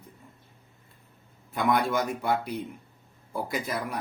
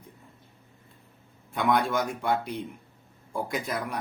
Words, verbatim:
സമാജ്വാദി പാർട്ടിയും ഒക്കെ ചേർന്ന്